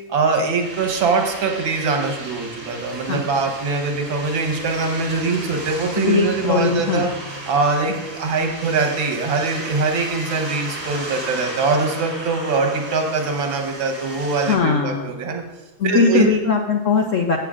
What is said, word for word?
एक शॉर्ट्स का क्रेज आना शुरू हो चुका था। मतलब हाँ। आपने अगर देखा होगा जो इंस्टाग्राम में जो रील्स होते हैं वो तो रील्स बहुत ज़्यादा और एक हाइप हो जाती है, हर एक हर एक इंसान रील्स स्क्रॉल करता रहता है। और उस वक्त तो टिकटॉक का ज़माना भी था तो वो वाले भी हाँ, काफ़ी हो गया है ना। फिर बिल्कुल, एक बिल्कुल आपने बहुत सही बात